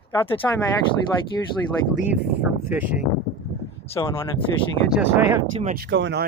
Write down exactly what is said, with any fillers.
about the time I actually like usually like leave from fishing. So when I'm fishing, it just I have too much going on.